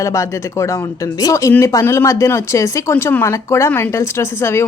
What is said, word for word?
బాధ్యత కూడా ఉంటుంది. సో ఇన్ని పనుల మధ్యన వచ్చేసి కొంచెం మనకు కూడా మెంటల్ స్ట్రెస్సెస్ అవి